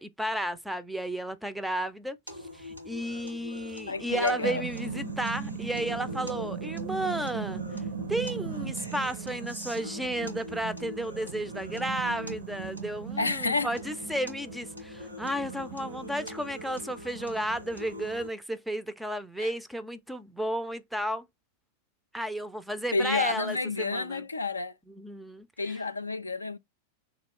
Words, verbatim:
e parar, sabe? E aí ela tá grávida e, e ela veio me visitar e aí ela falou, irmã, tem espaço aí na sua agenda para atender o desejo da grávida? Deu, hum, pode ser, me disse. Ai, eu tava com uma vontade de comer aquela sua feijoada vegana que você fez daquela vez, que é muito bom e tal. Aí eu vou fazer pra Feijoada ela essa vegana, semana. cara. Uhum. Feijoada vegana